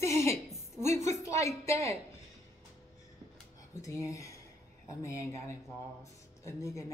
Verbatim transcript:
sense. We was like that. But then a man got involved. A nigga